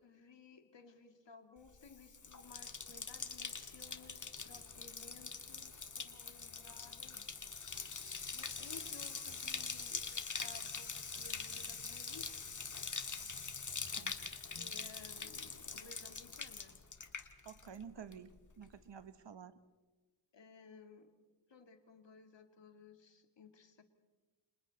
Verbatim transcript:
Vi, tenho visto alguns, tenho visto mais comentários, mas filmes propriamente estou-me a lembrar de um que eu vi há pouco tempo, já tinha visto, que é o Beijo Americana. Ok, nunca vi, nunca tinha ouvido falar. Um, pronto, é com dois atores interessantes.